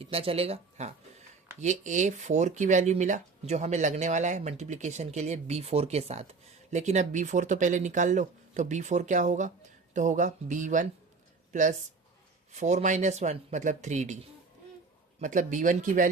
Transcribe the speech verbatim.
इतना चलेगा। हाँ, ये ए फोर की वैल्यू मिला जो हमें लगने वाला है मल्टीप्लिकेशन के लिए बी फोर के साथ, लेकिन अब बी फोर तो पहले निकाल लो। तो बी फोर क्या होगा, तो होगा B one plus four minus one मतलब थ्री डी, मतलब बी वन की वैल्यू